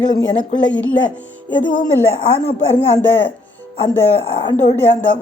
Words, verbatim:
எனக்குள்ளே இல்லை, எதுவும் இல்லை. ஆனால் பாருங்கள், அந்த அந்த ஆண்டவருடைய அந்த